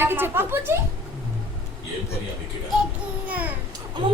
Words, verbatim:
పప్పుచి